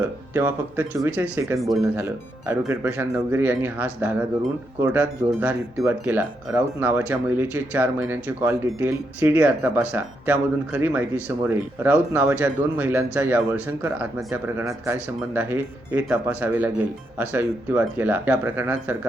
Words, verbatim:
तेव्हा फक्त चव्वेचाळीस सेकंद बोलणं झालं. ॲडव्होकेट प्रशांत नवगिरे यांनी हाच धागा धरून कोर्टात जोरदार युक्तिवाद केला. राऊत नावाच्या महिलेचे चार महिन्यांचे कॉल डिटेल सीडीआर तपासा, त्यामधून खरी माहिती समोर येईल. राऊत नावाच्या दोन महिलांचा या वळसंकर आत्महत्या प्रकरणात काय संबंध आहे हे तपासावे लागेल, असा युक्तिवाद केला. या प्रकरणात सरकार